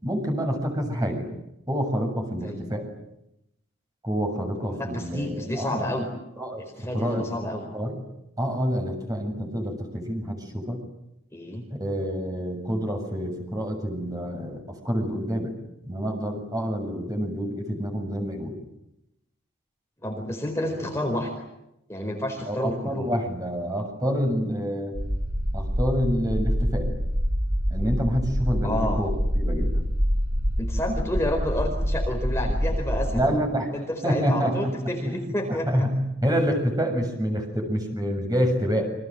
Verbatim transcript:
ممكن بقى نختار كذا حاجه، قوه خارقه في الاختفاء، قوه خارقه لا في بس دي بس دي صعبه قوي. الاختفاء دي حاجه صعبه قوي. اه اه لا الاختفاء انت تقدر تختفي محدش يشوفك. ايه آه قدره في في قراءه الافكار اللي قدامك، ان انا اقدر اقرا اللي قدامي بيقول ايه في دماغهم زي ما يقول. طب بس انت لازم تختار واحده، يعني ما ينفعش تختار اختار واحده. اختار ال اختار ال- الاختفاء، ان انت محدش يشوفك، ده اه بيبقى جدا. انت ساعات بتقول يا رب الارض تتشق وتبلعني، دي هتبقى لا اسهل. لا ده انت في ساعتها على طول تختفي. هنا الاختفاء مش من اخت... مش مش جاي اختباء،